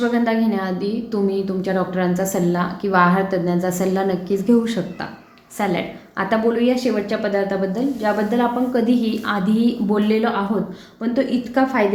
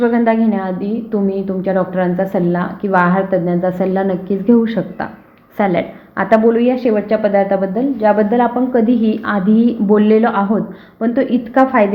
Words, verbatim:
अश्वगंधा घेण्याआधी तुम्ही तुमच्या डॉक्टरांचा सल्ला किंवा आहार तज्ज्ञांचा सल्ला नक्कीच घेऊ शकता. सॅलड. आता बोलूया शेवटच्या पदार्थाबद्दल, ज्याबद्दल आपण कधीही आधी बोललेलो आहोत, पण तो इतका फायदे